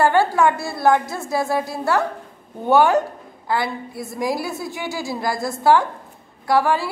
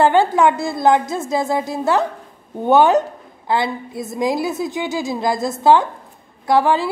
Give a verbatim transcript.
seventh largest desert in the world and is mainly situated in Rajasthan, covering